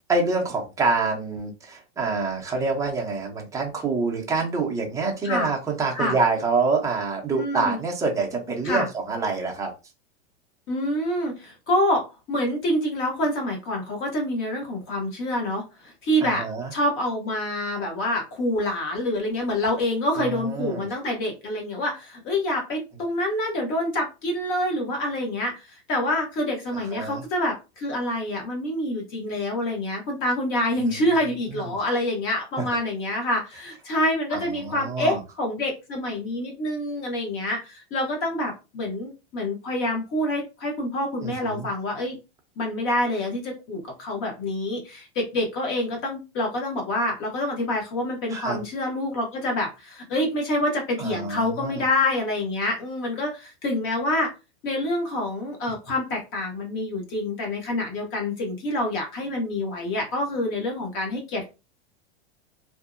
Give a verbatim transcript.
ไอ้เรื่องของการ อ่า เขาเรียกว่ายังไงอะ เหมือนการขู่หรือการดุ อย่างเงี้ย ที่คเว่ะ ลาคุณตาคคุ่ณะ ยายเขา อ่า ดุอืม หลานเนี่ย ส่วนใหญ่จะเป็นเรคื่่องะ ของอะไรเหรอครับ? อืม ก็เหมือนจริง ๆ แล้วคนสมัยก่อนเขาก็จะมีในเรื่องของความเชื่อเนาะ ที่อแะฮบบะ ชอบเอามาแบบว่าขู่หลาน หรืออะไรเงี้ย เหมือนเราเองก็อืเคยโดนขู่มาม ตั้งแต่เด็ก อะไรเงี้ยว่า "เฮ้ย อย่าไปตรงนั้นนะ เดี๋ยวโดนจับกินเลย" หรือว่าอะไรอย่างเงี้ย แต่ว่าคือเด็กสอมัะฮยเนี้ยเขาะ ก็จะแบบ "คืออะไรอะ มันไม่มีอยู่จริงแล้ว" อะไรอย่างเงี้ย "คุณตาคุณยายอืยัง เชื่ออยู่อีกเหรอ?" ม อะไรอย่างเงี้ย ประมาณอย่างเงี้ยค่ะ ใช่ มันกอ็๋จะมีความ เอ๊ะ อ ของเด็กสมัยนี้นิดหนึ่ง อะไรอย่างเงี้ย เราก็ต้องแบบเหมือน เหมือนพยายามพูดให้ ให้คุณพ่อคุอณืแมอ่ฮเราฟัึ งว่า "เฮ้ย มันไม่ได้แล้วที่จะขู่กับเขาแบบนี้" เด็ก ๆ ก็เองก็ต้อง เราก็ต้องบอกว่า เราก็ต้องอธิบายเขาว่า "มันเป็นคความรับ เชื่อลูก" เราก็จะแบบ "เฮ้ย ไม่ใช่ว่าจะไปอ๋เถียงเขาก็ไม่ไอ ด้" อะไรอย่างเงี้ย อืม มันก็ ถึงแม้ว่าในเรื่องของ เอ่อ ความแตกต่างมันมีอยู่จริง แต่ในขณะเดียวกันสิ่งที่เราอยากให้มันมีไว้อะ ก็คือในเรื่องของการให้เกียรติ